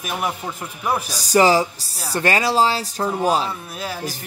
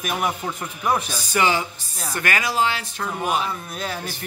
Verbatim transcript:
They only have four sorts of plowshares. So, yeah. Savannah Lions turn so one. one. Yeah, and if you